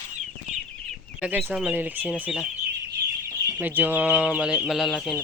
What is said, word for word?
Guys, oh, maliliksi na sila. Medyo mal malalaki na